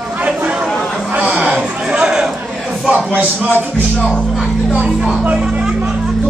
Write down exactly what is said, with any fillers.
What the fuck? Do I smell? I took a shower. Come on, get down front.